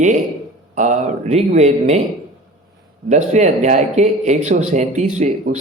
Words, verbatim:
ये ऋग्वेद में दसवें अध्याय के एक सौ सैंतीसवें